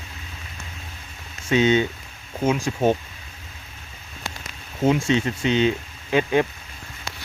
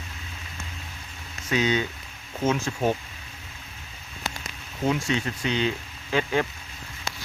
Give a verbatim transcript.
สี่คูณสิบหกคูณสี่สิบสี่ เอส เอฟ